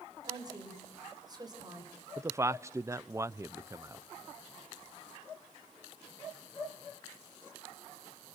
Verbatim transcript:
nineteen. Swiss pie. But the fox did not want him to come out.